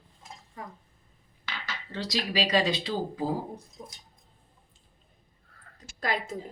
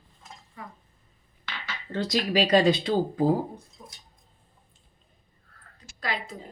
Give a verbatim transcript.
ರುಚಿಗೆ ಬೇಕಾದಷ್ಟು ಉಪ್ಪು, ಉಪ್ಪು ಕಾಯಿ ತುರಿ,